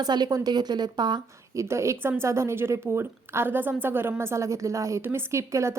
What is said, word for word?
मसाले कोणते घेतलेले आहेत पहा. इथं एक चमचा धने जिरे पूड, अर्धा चमचा गरम मसाला घेतलेला आहे. तुम्ही स्किप केला तर